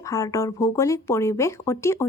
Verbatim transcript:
ভাৰতৰ ভৌগোলিক পৰিৱেশ অতি